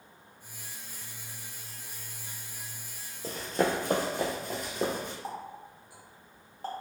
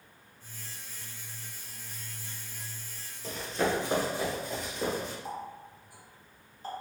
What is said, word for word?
(no speech)